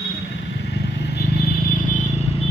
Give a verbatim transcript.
(no speech)